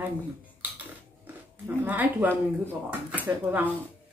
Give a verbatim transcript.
Mãi dua minggu pokoknya. Saya kurang